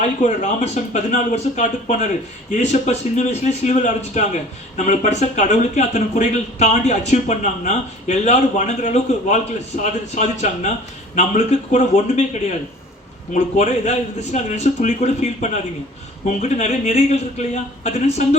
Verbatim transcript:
ஆய்கோட ராமசாமி பதினாலு வருஷம் காட்டுக்கு போனாரு. ஏசப்பா சின்ன வயசுலேயே சிலுவையில் அரைஞ்சிட்டாங்க. நம்மளை படித்த கடவுளுக்கே அத்தனை குறைகள் தாண்டி அச்சீவ் பண்ணாங்கன்னா, எல்லாரும் வணங்குற அளவுக்கு வாழ்க்கையில் சாதி சாதிச்சாங்கன்னா நம்மளுக்கு கூட ஒன்றுமே கிடையாது. உங்களுக்கு குறை ஏதாவது இருந்துச்சுன்னா அதை நினச்சி துளி கூட ஃபீல் பண்ணாதீங்க. உங்ககிட்ட நிறைய நிறைகள் இருக்கு இல்லையா, அதை நினச்சி சந்தோஷம்